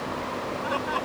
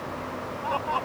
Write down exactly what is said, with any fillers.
(no speech)